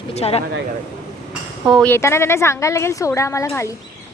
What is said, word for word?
बिचारा. हो येताना त्याने सांगायला लागेल सोडा आम्हाला खाली.